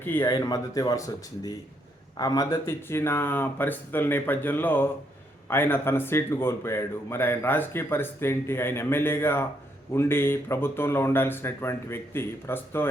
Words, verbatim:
కి ఆయన మద్దతు ఇవ్వాల్సి వచ్చింది. ఆ మద్దతు ఇచ్చిన పరిస్థితుల నేపథ్యంలో ఆయన తన సీట్ను కోల్పోయాడు. మరి ఆయన రాజకీయ పరిస్థితి ఏంటి? ఆయన ఎమ్మెల్యేగా ఉండి ప్రభుత్వంలో ఉండాల్సినటువంటి వ్యక్తి ప్రస్తుతం